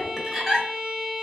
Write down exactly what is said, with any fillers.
(no speech)